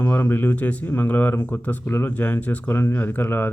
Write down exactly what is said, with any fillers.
సోమవారం రిలీవ్ చేసి మంగళవారం కొత్త స్కూళ్లలో జాయిన్ చేసుకోవాలని అధికారుల